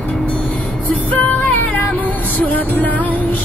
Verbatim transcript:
Se ferait l'amour sur la plage.